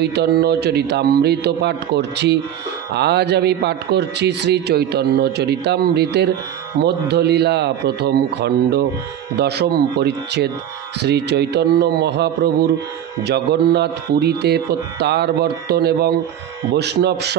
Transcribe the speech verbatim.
চৈতন্য চরিতামৃত পাঠ করছি। আজ আমি পাঠ করছি শ্রী চৈতন্য চরিতামৃতের মধ্যলীলা প্রথম খণ্ড দশম পরিচ্ছেদ। শ্রী চৈতন্য মহাপ্রভুর জগন্নাথ পুরীতে প্রত্যাবর্তন এবং বৈষ্ণব